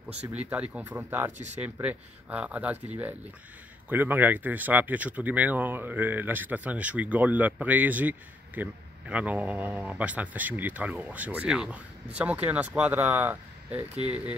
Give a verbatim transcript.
possibilità di confrontarci sempre a, ad alti livelli. Quello magari ti sarà piaciuto di meno eh, la situazione sui gol presi, che erano abbastanza simili tra loro, se vogliamo. Sì, diciamo che è una squadra eh, che